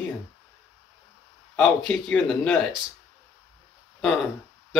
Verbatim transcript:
I'll kick you in the nuts. Uh,